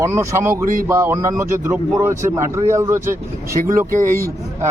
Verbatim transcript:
পণ্য সামগ্রী বা অন্যান্য যে দ্রব্য রয়েছে, ম্যাটেরিয়াল রয়েছে, সেগুলোকে এই